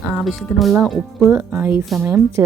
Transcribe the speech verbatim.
ആവശ്യത്തിനുള്ള ഉപ്പ് ഈ സമയം ചേർ